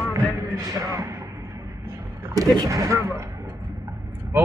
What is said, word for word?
Bendición. Bendición.